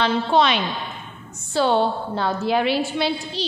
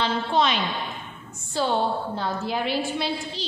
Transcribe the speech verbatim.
one coin. So now the arrangement is